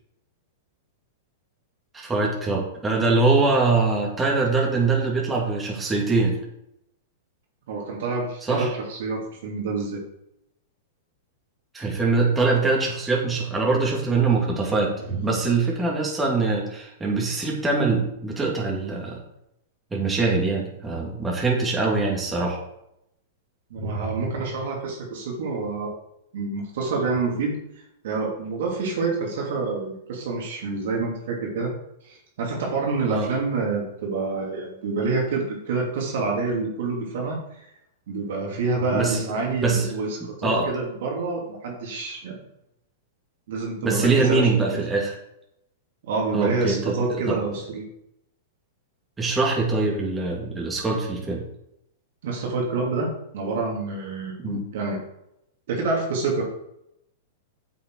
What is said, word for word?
فايت كلاب ده اللي هو تايلر داردن، ده اللي بيطلع بشخصيتين، هو كان طالع في ثلاث صح؟ شخصيات في الفيلم ده بالذات. في الفيلم ده طالع بثلاث شخصيات، مش شخ... انا برضو شفت منه مقتطفات، بس الفكره ان لسه ان ام بي سي ثلاثة بتعمل بتقطع ال- المشاهد يعني، آه، ما فهمتش قوي يعني الصراحه. أنا ممكن أشرح لك بس قصته، هو مختصر يعني مفيد. يعني مضاف فيه شوية فلسفة، القصة مش مش زي ما أنت فاكر كده. عارف أنت حوار إن اه. الأفلام بتبقى بيبقى ليها كده كده القصة العادية اللي كله بيفهمها، بيبقى فيها بقى بس المعاني بس وإسقاطات كده اه بره محدش يعني، لازم تبقى بس ليها مركز قوي عشان مينينج بقى في تفهم. الاخر. اه بيبقى ليها اوكي، طب إسقاطات كده طب أسطورية. اشرح لي طيب ال- الاسقاط في الفيلم. مستر فايت كلاب ده عبارة عن آه، يعني أنت كده عارف قصته.